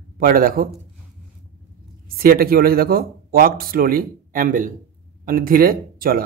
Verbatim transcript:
পরেটা দেখো সিয়ারটা কি বলেছে দেখো, ওয়াকড স্লোলি অ্যাম্বল মানে ধীরে চলা।